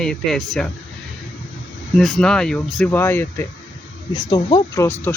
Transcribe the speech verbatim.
не знаю, обзиваєте. І з того просто